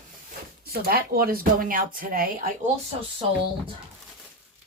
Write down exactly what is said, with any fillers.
So that order's going out today. I also sold